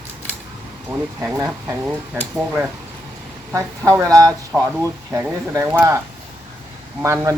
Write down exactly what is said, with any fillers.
โอ้นี่แข็งนะครับแข็งแข็งโป๊กเลยถ้าถ้าเวลาเฉาะดูแข็งนี่แสดงว่ามันมัน